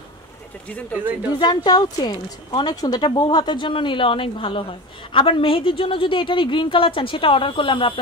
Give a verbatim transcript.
ডিজাইনটাও চেঞ্জ, অনেক সুন্দর। এটা বউ হাতের জন্য নিলে অনেক ভালো হয়। আবার মেহেদির জন্য যদি এটারই গ্রিন কালার চান সেটা অর্ডার করলে আমরা